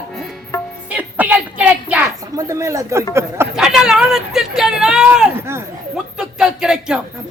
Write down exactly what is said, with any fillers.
சிப்பிகள் கிடைக்க சம்பந்தமே இல்லாத கடல் ஆழத்தில் தேடினால் முத்துக்கள் கிடைக்கும்.